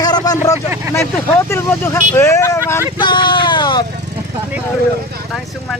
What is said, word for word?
harapan Rojo naik tuh hotel Rojo. Eh mantap. Langsung